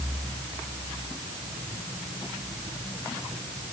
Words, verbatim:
(no speech)